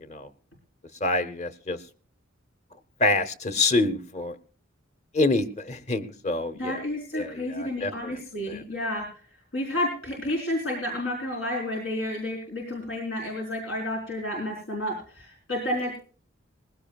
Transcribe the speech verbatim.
you know, society that's just fast to sue for anything. So yeah, That is so yeah, yeah, crazy I to me, definitely honestly. understand that. Yeah. We've had pa patients like that, I'm not gonna lie, where they are they they complain that it was, like, our doctor that messed them up. But then it's